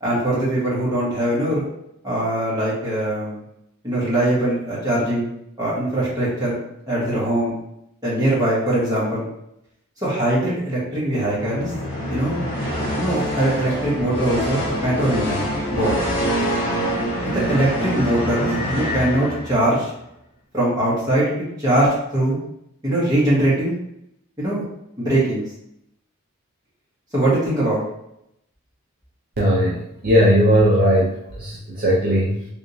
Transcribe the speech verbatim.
And for the people who don't have, you know uh, like uh, you know reliable uh, charging uh, infrastructure at their home and nearby, for example. So hybrid electric vehicles, you know no uh, electric motor also matter in them both. The electric motors, you cannot charge from outside. It charge through, you know regenerating, you know breakings. So what do you think about? Uh, yeah, you are right. S- Exactly.